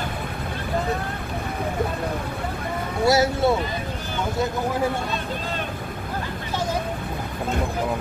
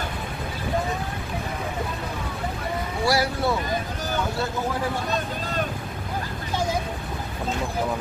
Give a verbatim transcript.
Pueblo.